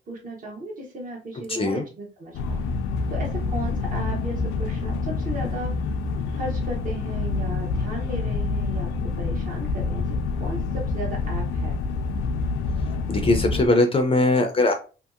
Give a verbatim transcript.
पूछना चाहूँगी जिससे मैं आपकी चीज़ों को जी। अच्छे से समझ पाऊँ। तो ऐसा कौन-सा ऐप या सब्सक्रिप्शन आप सबसे ज़्यादा खर्च करते हैं या ध्यान ले रहे हैं या आपको परेशान कर रहे हैं? ऐसी कौन-सी सबसे ज़्यादा ऐप है? देखिए, सबसे पहले तो मैं अगर